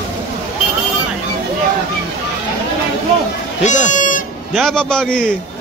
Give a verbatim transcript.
ठीक है, जय बाबा की।